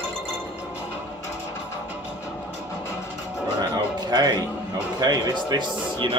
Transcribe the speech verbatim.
Right, okay, okay, this, this, you know.